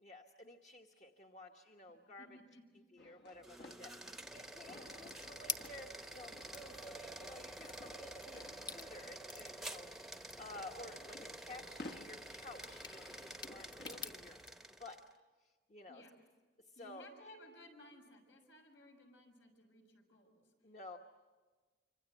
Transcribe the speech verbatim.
Yes, and eat cheesecake and watch, you know, garbage TV or whatever like that. You can't just sit there, you know, willy-nilly, you know, you're just gonna get to your computer and, and you know, uh, or, or your cat to your couch, you know, because you aren't moving your butt, you know. Yeah. You So, have to have a good mindset. That's not a very good mindset to reach your goals. no.